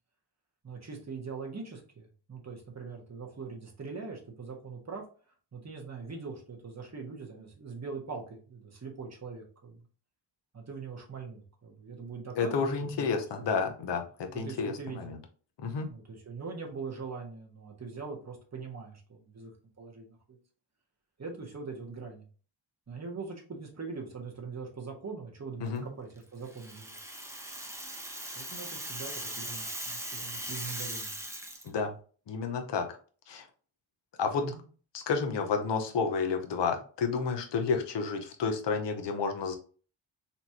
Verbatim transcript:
Но чисто идеологически, ну, то есть, например, ты во Флориде стреляешь, ты по закону прав, но ты, не знаю, видел, что это зашли люди с с белой палкой, это слепой человек, как бы, а ты в него шмальнул, как бы. И это будет Это доказано, уже что он интересно, да, да, это что ты всё это интересный видел. момент. Мгм. Ну, то есть у него не было желания, ну, а ты взял и просто понимаешь, что он в безвыходном положении находится. И это всё вот эти вот грани. Но они в любом случае будут несправедливы. С одной стороны, делаешь по закону, а чё вы, блин, Мгм. копаете, я ж по закону делаю. Поэтому это всегда вот такие Да, именно так. А вот скажи мне в одно слово или в два, ты думаешь, что легче жить в той стране, где можно з